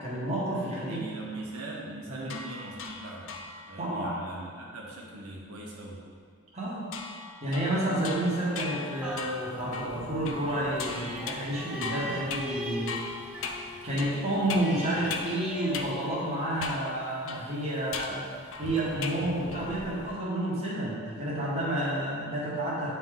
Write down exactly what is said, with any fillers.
الموقف الخارجي. يعني لو مثال مثال يغني وصف فعلا فاهمني طبعًا. على الأداء بشكل كويس أوي. آه، يعني هي مثلًا على سبيل المثال كانت في عبد الغفور البرعي كانت أناشيد البدر دي كانت أم ومش عارف إيه وباباها معاها هي هي أمهم وبتاع وهي كانت أصغر منهم سنًا، دي كانت عندها ما لا تتعدى